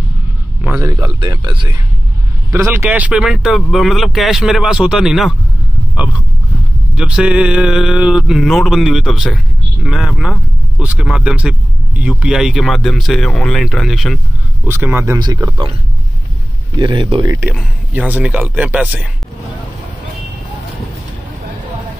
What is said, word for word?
वहां से निकालते हैं पैसे। दरअसल कैश पेमेंट मतलब कैश मेरे पास होता नहीं ना, अब जब से नोटबंदी हुई तब से मैं अपना उसके माध्यम से यूपीआई के माध्यम से ऑनलाइन ट्रांजैक्शन उसके माध्यम से ही करता हूँ। ये रहे दो एटीएम, यहाँ से निकालते हैं पैसे।